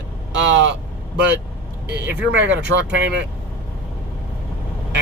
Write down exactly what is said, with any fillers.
Uh, but if you're making a truck payment